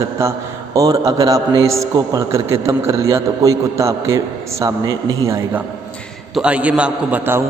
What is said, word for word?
सकता, और अगर आपने इसको पढ़ करके दम कर लिया तो कोई कुत्ता आपके सामने नहीं आएगा। तो आइए मैं आपको बताऊं